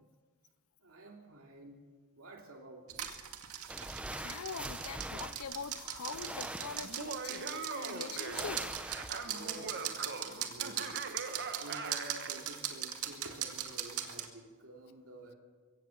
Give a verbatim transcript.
I am fine. What's about you? Now we can talk about how technology influences relationship. In the twenty twenty-six, technology has become the